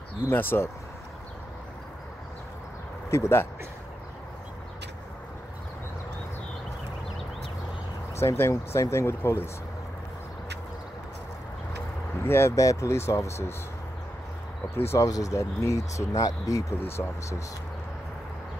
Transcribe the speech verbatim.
You mess up, people die. Same thing, same thing with the police. You have bad police officers, or police officers that need to not be police officers.